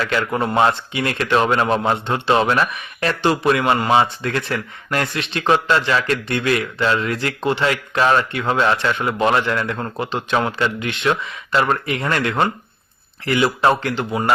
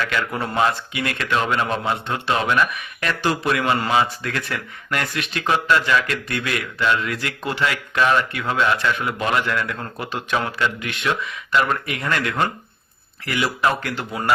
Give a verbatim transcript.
তাকে আর কোনো মাছ কিনে খেতে হবে না বা মাছ ধরতে হবে না, এত পরিমাণ মাছ দেখেছেন না। সৃষ্টিকর্তা যাকে দিবে তার রিজিক কোথায় কার কিভাবে আছে আসলে বলা যায় না। দেখুন কত চমৎকার দৃশ্য। তারপর এখানে দেখুন এই লোকটাও কিন্তু বন্যা